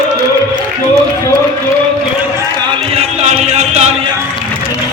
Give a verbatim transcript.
जोर जोर जोर जोर तालियां तालियां तालियां